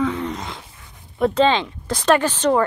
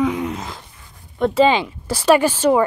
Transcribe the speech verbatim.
But then, the Stegosaurus